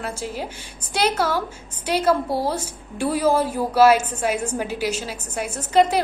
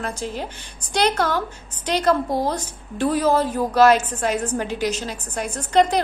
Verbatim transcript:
होना चाहिए। Stay calm, stay composed, do your yoga exercises, meditation exercises करते